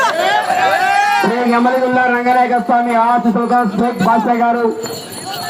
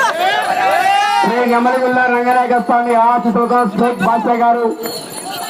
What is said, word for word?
శ్రీ నెమలిగుల్ల రంగనాయక స్వామి ఆశీస్సులతో షేక్ బాషా గారు